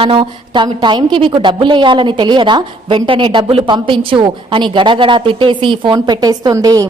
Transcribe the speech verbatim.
తమ టైంకి మీకు డబ్బులు వేయాలని తెలియదా, వెంటనే డబ్బులు పంపించు అని గడగడా తిట్టేసి ఫోన్ పెట్టేస్తుంది.